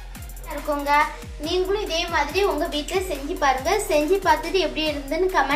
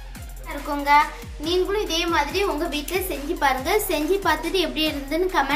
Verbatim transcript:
இருக்குங்க. நீங்களும் இதே மாதிரி உங்க வீட்ல செஞ்சு பாருங்க. செஞ்சு பார்த்துட்டு எப்படி இருந்துன்னு கமெண்ட்